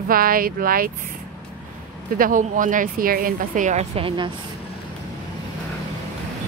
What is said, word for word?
provide lights to the homeowners here in Paseo Arcenas.